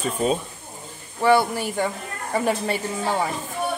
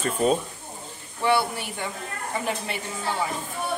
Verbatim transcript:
before? Well, neither. I've never made them in my life.